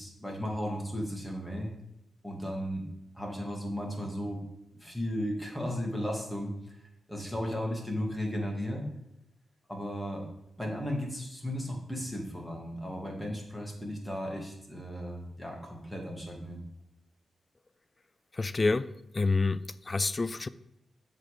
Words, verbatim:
weil ich mache auch noch zusätzlich M M A und dann habe ich einfach so manchmal so viel quasi Belastung, dass ich glaube ich auch nicht genug regeneriere. Aber bei den anderen geht es zumindest noch ein bisschen voran. Aber bei Bench Press bin ich da echt äh, ja, komplett am Stagnieren. Verstehe. Ähm, hast du schon